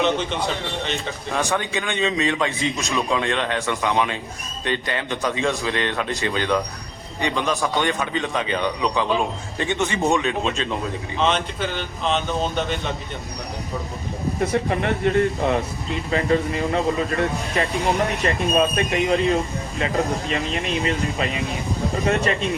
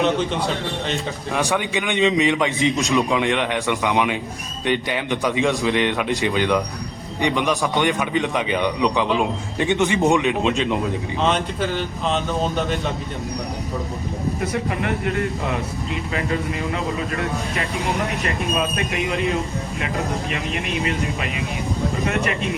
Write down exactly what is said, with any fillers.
ਕੋਈ ਕਨਸੈਪਟ ਅਜੇ ਤੱਕ ਸਰ ਇੱਕ ਇਹਨਾਂ ਨੇ ਜਿਵੇਂ ਮੇਲ ਪਾਈ ਸੀ ਕੁਛ ਲੋਕਾਂ ਨੇ ਜਿਹੜਾ ਹੈ ਸੰਸਥਾਵਾਂ ਨੇ ਤੇ ਟਾਈਮ ਦਿੱਤਾ ਸੀਗਾ ਸਵੇਰੇ ਸਾਢੇ ਛੇ ਵਜੇ ਦਾ ਇਹ ਬੰਦਾ ਸੱਤ ਵਜੇ ਫੜ ਵੀ ਲਿੱਤਾ ਗਿਆ ਲੋਕਾਂ ਵੱਲੋਂ ਲੇਕਿਨ ਤੁਸੀਂ ਬਹੁਤ ਲੇਟ ਪਹੁੰਚੇ ਨੌ ਵਜੇ ਕਰੀਬ ਆਉਣ 'ਚ ਫਿਰ ਆਉਣ ਆਉਣ ਦਾ ਵੇ ਲੱਗ ਹੀ ਜਾਂਦਾ ਥੋੜ੍ਹਾ ਬਹੁਤ ਲੱਗ ਤੇ ਸਰ ਖੰਨੇ ਜਿਹੜੇ ਸਟਰੀਟ ਵੈਂਡਰਸ ਨੇ ਉਹਨਾਂ ਵੱਲੋਂ ਜਿਹੜੇ ਚੈਕਿੰਗ ਉਹਨਾਂ ਦੀ ਚੈਕਿੰਗ ਵਾਸਤੇ ਕਈ ਵਾਰੀ ਲੈਟਰ ਦਿੱਤੀਆਂ ਗਈਆਂ ਨੇ ਈਮੇਲਸ ਵੀ ਪਾਈਆਂ ਗਈਆਂ ਪਰ ਕਦੇ ਚੈਕਿੰਗ